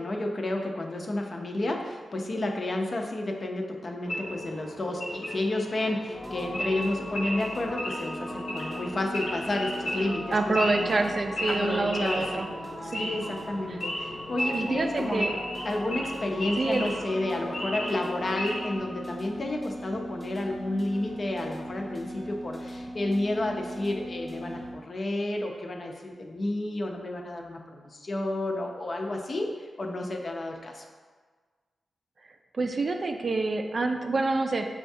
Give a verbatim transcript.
¿no? Yo creo que cuando es una familia, pues sí, la crianza sí depende totalmente pues de los dos. Y si ellos ven que entre ellos no se ponen de acuerdo, pues se les hace muy fácil pasar estos límites. Aprovecharse, sí, de un lado a otro. Sí, exactamente. Oye, y fíjate que alguna experiencia, sí, no sé, de a lo mejor laboral, en donde también te haya costado poner algún límite, a lo mejor al principio por el miedo a decir, eh, me van a correr, o qué van a decir de mí, o no me van a dar una promoción, o, o algo así, o no se te ha dado el caso. Pues fíjate que, ant- bueno, no sé,